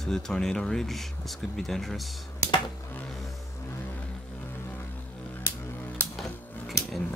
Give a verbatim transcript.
to the Tornado Ridge. This could be dangerous. Okay, and